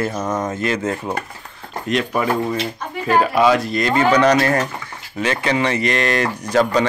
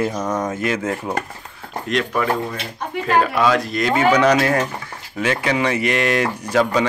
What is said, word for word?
हाँ ये देख लो, ये पड़े हुए हैं। फिर आज ये भी बनाने हैं, लेकिन ये जब बना